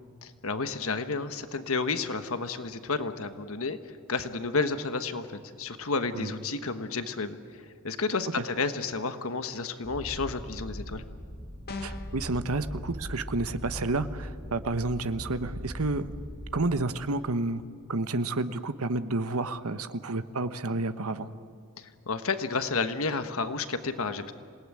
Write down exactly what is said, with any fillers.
Alors oui, c'est déjà arrivé, hein. Certaines théories sur la formation des étoiles ont été abandonnées grâce à de nouvelles observations en fait, surtout avec des outils comme le James Webb. Est-ce que toi, ça Ok. t'intéresse de savoir comment ces instruments ils changent notre vision des étoiles? Oui, ça m'intéresse beaucoup parce que je connaissais pas celle-là. Euh, par exemple, James Webb. Est-ce que comment des instruments comme comme James Webb du coup permettent de voir euh, ce qu'on pouvait pas observer auparavant? En fait, c'est grâce à la lumière infrarouge captée par un James